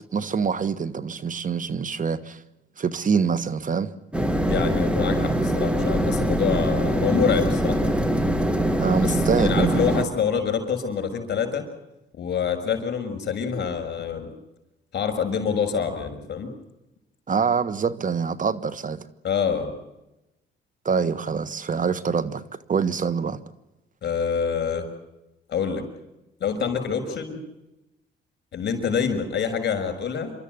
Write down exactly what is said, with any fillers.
نص محيط، انت مش مش مش مش في, في بسين مثلا، فاهم؟ يعني معاك حق الصراحه، مش عارف، بس الموضوع هو مرعب الصراحه. انا مش بس يعني عارف اللي مستاهل. هو حاسس لو انا جربت اوصل مرتين ثلاثه وطلعت منهم سليم ه... هعرف قد ايه الموضوع صعب يعني، فاهم؟ اه بالظبط، يعني هتقدر ساعتها. اه. طيب خلاص، في عرفت ردك، قول لي السؤال اللي بعده. آه، اقول لك، لو انت عندك الاوبشن ان انت دايما اي حاجه هتقولها